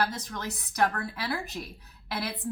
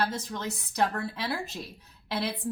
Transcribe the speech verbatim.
have this really stubborn energy, and it's